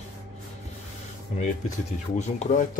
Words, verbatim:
Még egy picit így húzunk rajta.